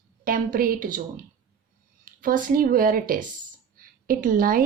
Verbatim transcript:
temperate zone. Firstly, where it is. It lies